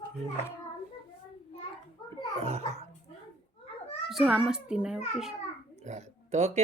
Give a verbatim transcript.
જો આ મસ્તી ના એવું તો કે